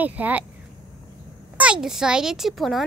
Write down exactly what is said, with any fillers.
that, I decided to put on